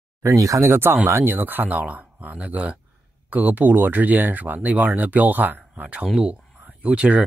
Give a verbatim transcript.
这你看那个藏南，你能看到了啊，那个各个部落之间是吧？那帮人的彪悍啊程度啊，尤其是